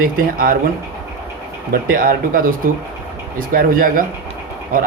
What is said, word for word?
देखते हैं are one बट्टे आर टू का दोस्तों स्क्वायर हो जाएगा और